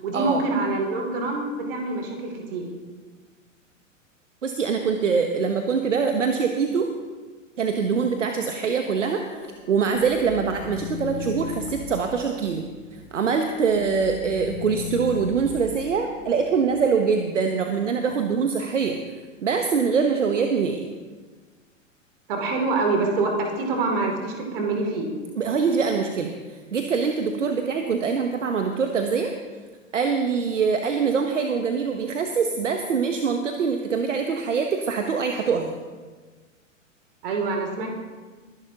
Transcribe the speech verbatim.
ودي ممكن آه. على الlong run بتعمل مشاكل كتير. بُصّي أنا كنت لمّا كنت ب بامشي keto كانت الدهون بتاعتي صحية كلّها، ومع ذلك لمّا بعد مشيت ثلاث شهور خسيت سبعتاشر كيلو، عملت آآ كوليسترول ودهون ثلاثية لقيتهم نزلوا جدًا رغم إن أنا باخد دهون صحية، بس من غير نشويات نهائي. طب حلو أوي، بس وقّفتيه طبعًا ما عرفتيش تكمّلي فيه. ب هي دي بقى المشكلة، جيت كلمت الدكتور بتاعي كنت قايمة متابعة مع دكتور تغذية، قال لي قال لي نظام حلو وجميل وبيخسس بس مش منطقي إنِّك تكمّلي عليه طول حياتِك فهتُقعي، هتُقعي. أيوه أنا سمعت.